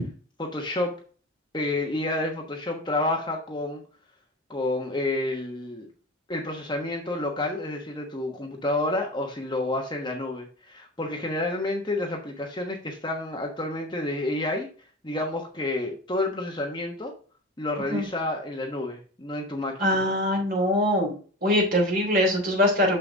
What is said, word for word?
Photoshop, eh, I A de Photoshop trabaja con, con el, el procesamiento local, es decir, de tu computadora, o si lo hace en la nube. Porque generalmente las aplicaciones que están actualmente de A I, digamos que todo el procesamiento lo Ujú. realiza en la nube, no en tu máquina. Ah, no. Oye, terrible eso. Entonces va a estar